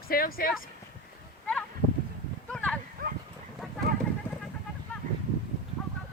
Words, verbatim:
Yoksa yoksa yoksa.